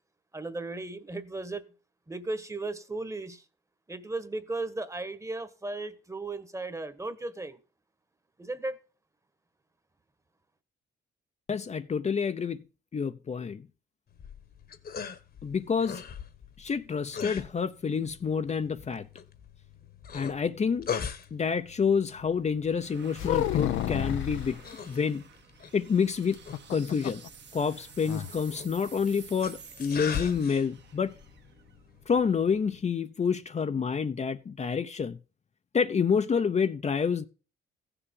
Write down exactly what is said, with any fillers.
Another day, it wasn't because she was foolish, it was because the idea felt true inside her. Don't you think? Isn't it? Yes, I totally agree with your point because she trusted her feelings more than the fact. And I think that shows how dangerous emotional truth can be bit when it mixed with confusion. Cops pain comes not only for losing Mel, but from knowing he pushed her mind that direction. That emotional weight drives